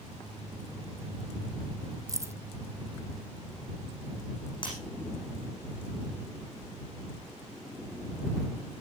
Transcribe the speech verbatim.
(no speech)